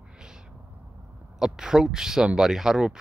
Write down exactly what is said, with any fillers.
approach somebody, how to